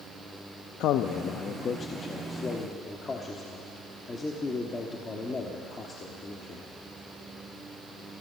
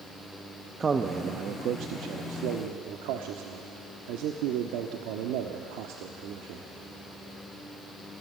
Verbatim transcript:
Conway and I approached each other slowly and cautiously, as if we were bent upon another hostile collision.